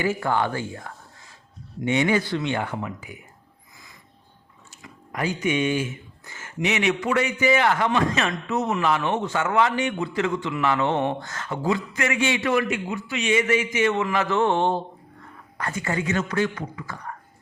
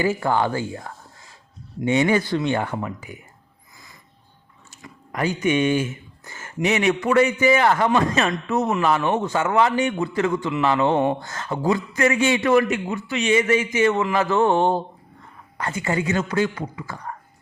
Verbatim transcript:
వేరే కాదయ్యా, నేనే సుమి అహం అంటే. అయితే నేను ఎప్పుడైతే అహమని అంటూ ఉన్నానో, సర్వాన్ని గుర్తిరుగుతున్నానో, గుర్తిరిగి ఇటువంటి గుర్తు ఏదైతే ఉన్నదో అది కలిగినప్పుడే పుట్టుక.